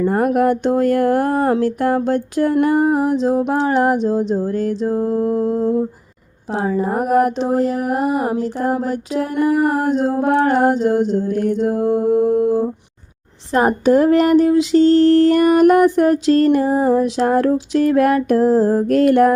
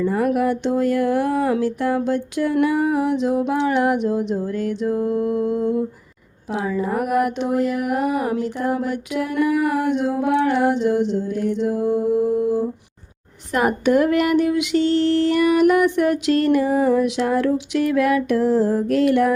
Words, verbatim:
गाणं गातोय अमिताभ बच्चन, जो बाळा जो जो रे जो. पाळणा गातोय अमिताभ बच्चन, जो बाळा जो जो रे जो. सातव्या दिवशी आला सचिन, शाहरुखची बॅट गेला